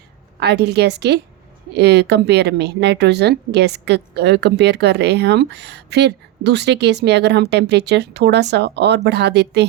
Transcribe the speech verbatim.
Ideal gas के compare में nitrogen gas का कंपेयर कर रहे हैं हम। फिर दूसरे केस में अगर हम टेम्परेचर थोड़ा सा और बढ़ा देते